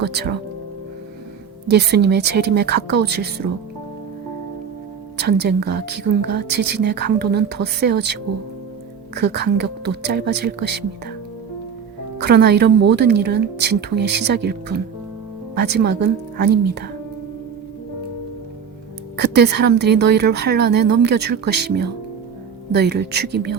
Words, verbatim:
것처럼 예수님의 재림에 가까워질수록 전쟁과 기근과 지진의 강도는 더 세어지고 그 간격도 짧아질 것입니다. 그러나 이런 모든 일은 진통의 시작일 뿐 마지막은 아닙니다. 그때 사람들이 너희를 환난에 넘겨줄 것이며 너희를 죽이며